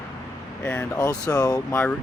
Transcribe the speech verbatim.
and also my